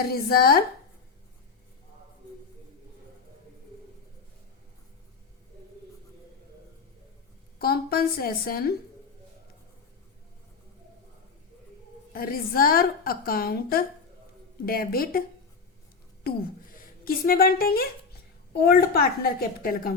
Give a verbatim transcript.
reserve compensation reserve account debit to किसमें बांटेंगे? Old partner capital account